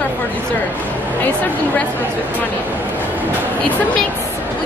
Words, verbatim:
For dessert. I served in restaurants with money. It's a mix